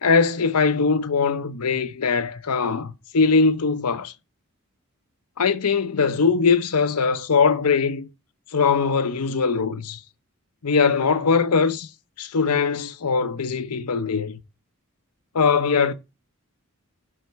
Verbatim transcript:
as if I don't want to break that calm feeling too fast. I think the zoo gives us a short break from our usual roles. We are not workers, students, or busy people there. Uh, we are